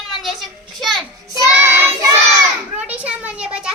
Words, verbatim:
म्हणजे शिक्षण. शिक्षण. प्रौढ शिक्षण म्हणजे